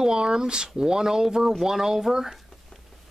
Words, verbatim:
arms, one over, one over.